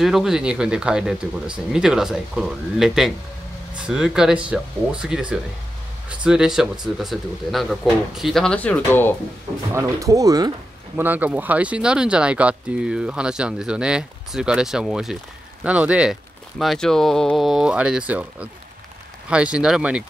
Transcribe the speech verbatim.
じゅうろくじにふんで帰れということですね。見てください。このレ点。通過列車多すぎですよね。普通列車も通過するということで、なんかこう聞いた話によると、あの東運もなんかもう廃止になるんじゃないかっていう話なんですよね。通過列車も多いし。なので、まあ一応、あれですよ。廃止になる前に